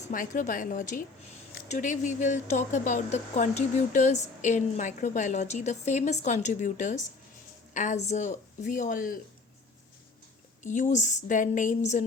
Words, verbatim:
Microbiology. Today we will talk about the contributors in microbiology, the famous contributors, as uh, we all use their names in